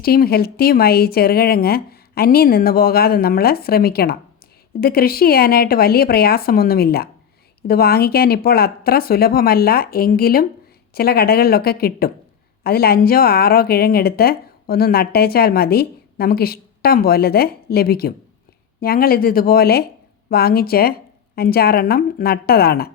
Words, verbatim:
ടേസ്റ്റിയും ഹെൽത്തിയുമായി ഈ ചെറുകിഴങ്ങ് അന്യം നിന്ന് പോകാതെ നമ്മൾ ശ്രമിക്കണം. ഇത് കൃഷി ചെയ്യാനായിട്ട് വലിയ പ്രയാസമൊന്നുമില്ല. ഇത് വാങ്ങിക്കാൻ ഇപ്പോൾ അത്ര സുലഭമല്ല എങ്കിലും ചില കടകളിലൊക്കെ കിട്ടും. അതിൽ അഞ്ചോ ആറോ കിഴങ്ങെടുത്ത് ഒന്ന് നട്ടേച്ചാൽ മതി, നമുക്കിഷ്ടം പോലെ ഇത് ലഭിക്കും. ഞങ്ങളിത് ഇതുപോലെ വാങ്ങിച്ച് അഞ്ചാറെണ്ണം നട്ടതാണ്.